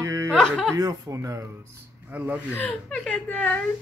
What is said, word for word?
You have a beautiful nose. I love your nose. Look at that.